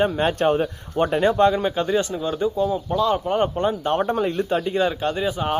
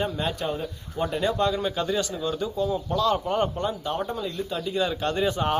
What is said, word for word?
Match ஆகுது. உடனே பாக்குறமே கதிரேசனுக்கு வருது கோபம், பலா பலா பலான்னு தவட்டமலை இழுத்து அடிக்கிறாரு கதிரேசன்.